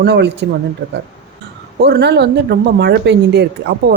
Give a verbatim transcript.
உணவளிச்சின்னு வந்துட்டுருக்கார். ஒரு நாள் வந்து ரொம்ப மழை பெஞ்சிட்டே இருக்குது. அப்போது